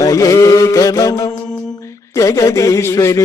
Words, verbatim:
ജഗദീശ്വരി